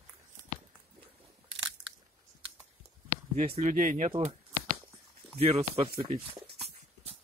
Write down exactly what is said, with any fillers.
Здесь людей нету, вирус подцепить.